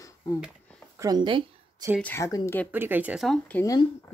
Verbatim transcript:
어. 그런데 제일 작은 게 뿌리가 있어서 걔는